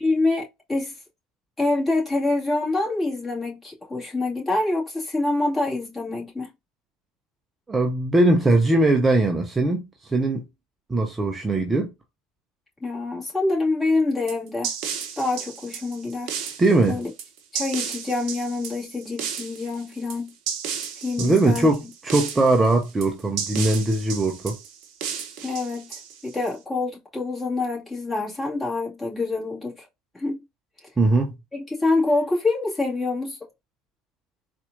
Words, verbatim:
Filmi is evde televizyondan mı izlemek hoşuna gider yoksa sinemada izlemek mi? E, Benim tercihim evden yana. Senin senin nasıl hoşuna gidiyor? Ya sanırım benim de evde daha çok hoşuma gider. Değil mi? Böyle çay içeceğim yanında işte cips yiyeceğim filan. Film Değil mi? Çok izlerken. çok daha rahat bir ortam, dinlendirici bir ortam. Evet. Bir de koltukta uzanarak izlersen daha da güzel olur. Hı hı. Peki sen korku filmi seviyor musun?